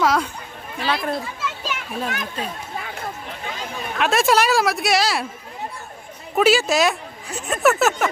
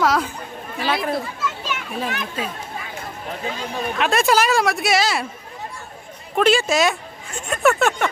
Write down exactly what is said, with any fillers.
ಎಲ್ಲ ಕಡೆ ಇಲ್ಲ ಮತ್ತೆ ಅದೇ ಚೆನ್ನಾಗದ ಮಜ್ಜಿಗೆ ಕುಡಿಯುತ್ತೆ